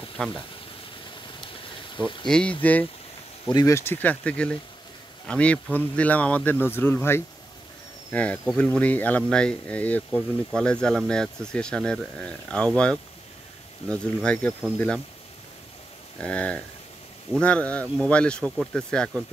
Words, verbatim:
খুব ঠান্ডা। তো এই যে পরিবেশ ঠিক রাখতে গেলে আমি ফোন দিলাম আমাদের নজরুল ভাই, হ্যাঁ, Kapilmuni alumni Kapilmuni college alumni অ্যাসোসিয়েশনের আহ্বায়ক নজরুল ভাইকে ফোন দিলাম। উনার মোবাইলে শো করতেছে এখন